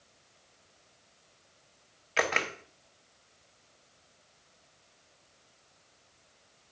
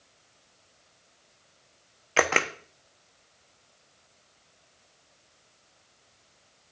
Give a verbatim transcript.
(no speech)